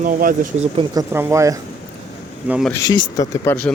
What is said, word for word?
На увазі, що зупинка трамвая номер шість, та тепер же